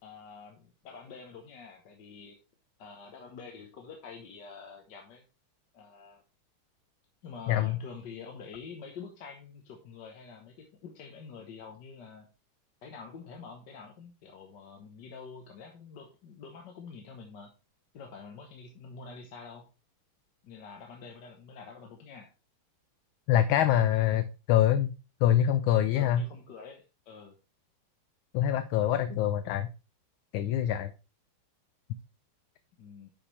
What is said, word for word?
Ờ, đáp án B mới đúng nha, tại vì ờ, đáp án B thì cũng rất hay bị ờ, nhầm ấy. Ờ, nhưng mà bình Nhầm. thường thì ông để ý mấy cái bức tranh chụp người hay là mấy cái bức tranh vẽ người thì hầu như là cái nào nó cũng thế mà ông, cái nào nó cũng kiểu mà mình đi đâu cảm giác đôi, đôi mắt nó cũng nhìn theo mình mà, chứ đâu phải là mỗi tranh Mona Lisa đâu, nên là đáp án D mới là, mới là đáp án đúng nha. Là cái mà cười cười như không cười vậy Cười như hả? không cười ấy. Ừ. Tôi thấy bác cười quá trời cười mà trời, kỳ dữ vậy trời. Ừ.